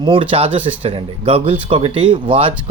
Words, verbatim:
మూడు ఛార్జెస్ ఇస్తాడండి. గగుల్స్కి ఒకటి, వాచ్